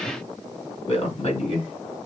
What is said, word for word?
Well, maybe